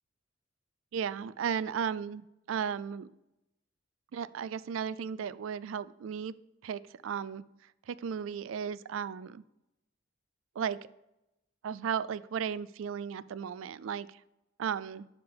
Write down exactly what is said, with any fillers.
Yeah, and, um um, uh, I guess another thing that would help me pick, um pick a movie is, um, like, of how like, what I am feeling at the moment, like, um